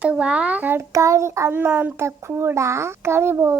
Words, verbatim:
ಅಥವಾ ತರಕಾರಿ ಅನ್ನ ಅಂತ ಕೂಡ ಕರಿಬಹುದು.